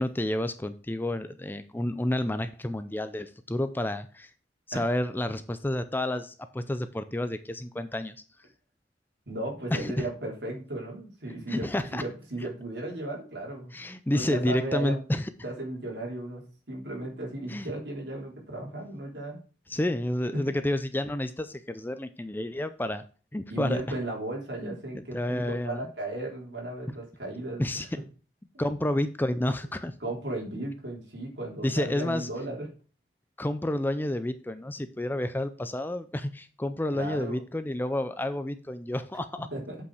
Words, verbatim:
no te llevas contigo eh, un, un almanaque mundial del futuro para saber las respuestas de todas las apuestas deportivas de aquí a cincuenta años? No, pues sería perfecto, ¿no? Si, si, si, si se pudiera llevar, claro. Dice no, directamente... Ya, ya se hace millonario uno simplemente así, ni siquiera tiene ya uno que trabajar, ¿no? Ya... Sí, es lo que te digo, si ya no necesitas ejercer la ingeniería para... Y para... en la bolsa, ya sé que, que van a caer, van a ver las caídas. Dice, compro Bitcoin, ¿no? Compro el Bitcoin, sí, cuando... Dice, es más... compro el dueño de Bitcoin, ¿no? Si pudiera viajar al pasado, compro el dueño claro. de Bitcoin y luego hago Bitcoin yo.